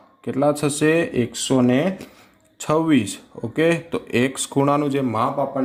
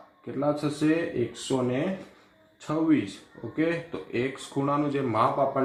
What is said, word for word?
કેટલા થશે? એકસો ને છવ્વીસ. ઓકે, તો એક્સ ખૂણાનું જે માપ આપણને